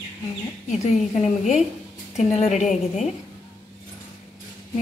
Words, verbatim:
ಇದು ಈಗ ನಿಮಗೆ ತಿನ್ನಲು ರೆಡಿಯಾಗಿದೆ.